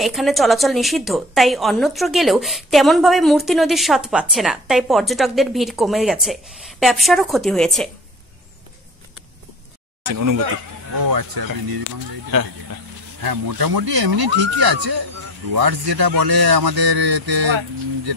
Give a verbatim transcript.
এখানে চলাচল নিষিদ্ধ, তাই অন্যত্র গেলেও তেমনভাবে মূর্তি নদীর স্বাদ পাচ্ছে না, তাই পর্যটকদের ভিড় কমে গেছে, ব্যবসারও ক্ষতি হয়েছে। অনুমতি ও আচ্ছা, হ্যাঁ মোটামুটি এমনি ঠিকই আছে। ডুয়ার্স যেটা বলে আমাদের এতে